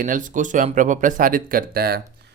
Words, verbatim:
Channels को स्वयंप्रभा प्रसारित करता है।